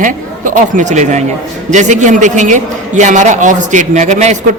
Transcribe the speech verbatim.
है तो ऑफ में चले जाएंगे। जैसे कि हम देखेंगे ये हमारा ऑफ स्टेट में, अगर मैं इसको